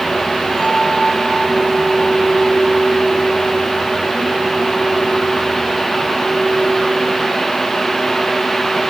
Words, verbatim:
(no speech)